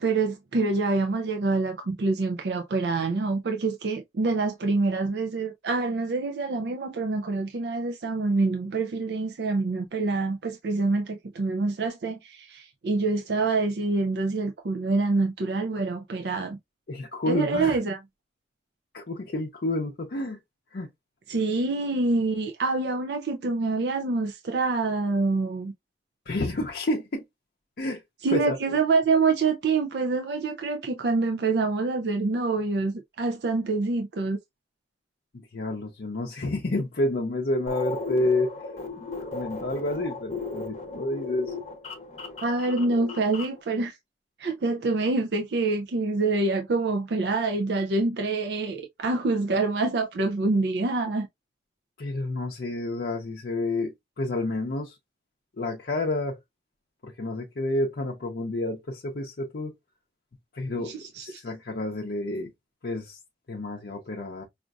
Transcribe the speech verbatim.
Pero, es- pero ya habíamos llegado a la conclusión que era operada, ¿no? Porque es que de las primeras veces, a ver, no sé si sea la misma, pero me acuerdo que una vez estábamos viendo un perfil de Instagram y una pelada, pues precisamente que tú me mostraste, y yo estaba decidiendo si el culo era natural o era operado. El culo. Era, era esa. ¿Cómo que el culo? Sí, había una que tú me habías mostrado. ¿Pero qué? Sí, Pues es a que eso fue hace mucho tiempo, eso fue yo creo que cuando empezamos a ser novios, hasta antecitos. diablos, yo no sé, pues no me suena haberte comentado algo así, pero pues si tú lo dices, A ver, no fue así, pero ya tú me dijiste que, que se veía como operada y ya yo entré a juzgar más a profundidad. pero no sé, o sea, si se ve, pues al menos la cara, porque no sé qué de tan a profundidad, pues te fuiste tú, pero esa cara se le ve, pues, demasiado operada.